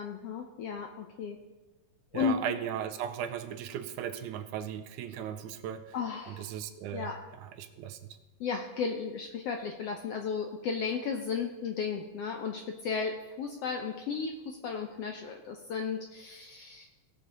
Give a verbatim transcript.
Aha, ja, okay. Ja, Und ein Jahr ist auch, sage ich mal, so mit die schlimmste Verletzung, die man quasi kriegen kann beim Fußball. Und das ist, äh, ja. ja, echt belastend. Ja, gel sprichwörtlich belastend. Also, Gelenke sind 'n Ding, ne? Und speziell Fußball und Knie, Fußball und Knöchel. Das sind